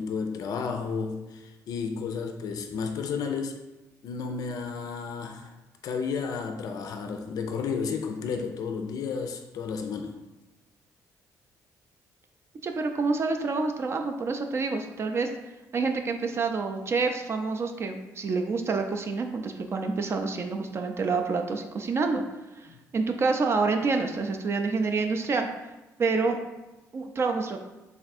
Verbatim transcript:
mundo del trabajo y cosas pues más personales, no me da cabida a trabajar de corrido, sí, completo, todos los días, toda la semana. Che, pero como sabes, trabajo es trabajo, por eso te digo, si tal vez hay gente que ha empezado, chefs famosos que si le gusta la cocina, como te explico, han empezado haciendo justamente lavaplatos y cocinando. En tu caso, ahora entiendo, estás estudiando ingeniería industrial, pero uh, trabajo es trabajo.